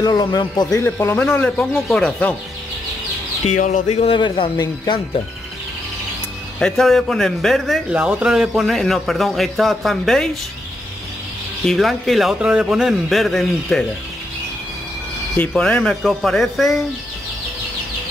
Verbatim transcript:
lo mejor posible, por lo menos le pongo corazón. Y os lo digo de verdad, me encanta. Esta le voy a poner en verde, la otra le voy a poner, no, perdón, esta está en beige y blanca, y la otra le voy a poner en verde entera. Y ponerme, ¿qué os parece?